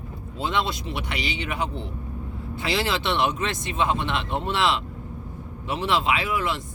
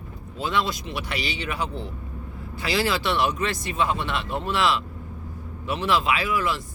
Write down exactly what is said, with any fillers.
원하고 싶은 거 다 얘기를 하고, 당연히 어떤 어그레시브 하거나 너무나 너무나 바이올런스